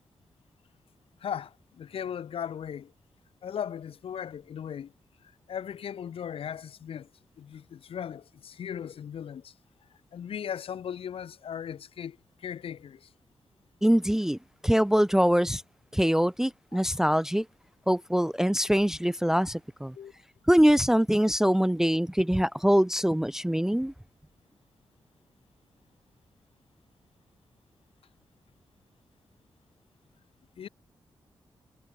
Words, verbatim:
Ha! The cable that got away. I love it. It's poetic in a way. Every cable drawer has its myths, its its relics, its heroes and villains, and we as humble humans are its ca- caretakers. Indeed, cable drawers chaotic, nostalgic, hopeful, and strangely philosophical. Who knew something so mundane could ha- hold so much meaning?